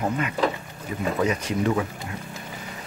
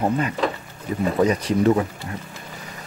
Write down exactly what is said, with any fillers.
หอมมากเดี๋ยวผมขออยากชิมดูก่อนนะครับ